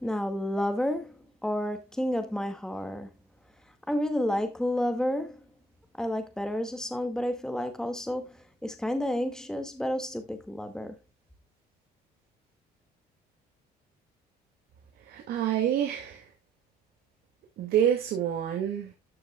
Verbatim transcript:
Now, lover or king of my heart. I really like Lover. I like better as a song, but I feel like also it's kind of anxious, but I'll still pick Lover. I this one